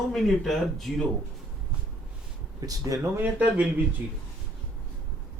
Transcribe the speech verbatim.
denominator zero, its denominator will be zero.